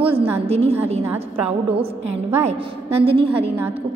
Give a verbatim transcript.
was Nandini Harinath proud of and why? Nandini Harinath को